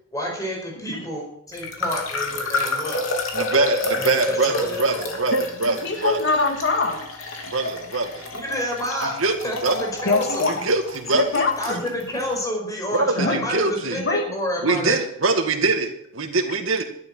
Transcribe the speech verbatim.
Why can't the people take part in it as well? The bad, the bad, brother, brother, brother, brother. People's not on trial. Brother, brother. Look at that, I'm guilty, brother. You're guilty, brother. I've been a counsel be on trial. You're guilty. We did, brother. We did it. We did. We did it.